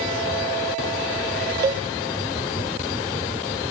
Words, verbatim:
(no speech)